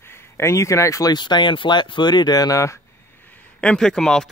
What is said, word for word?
and you can actually stand flat-footed and uh, and pick them off.